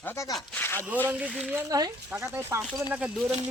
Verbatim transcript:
હા કાકા આ દો રંગી દુનિયા નહીં કાકા તો પાંચસો ના દો રંગી